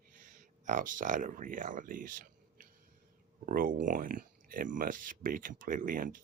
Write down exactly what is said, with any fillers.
outside of realities. Rule one, it must be completely